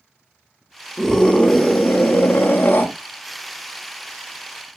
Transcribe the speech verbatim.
(no speech)